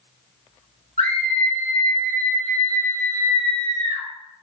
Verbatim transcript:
(no speech)